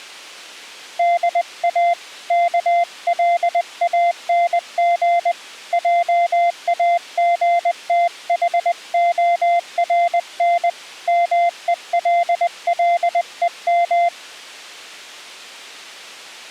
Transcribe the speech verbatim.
(no speech)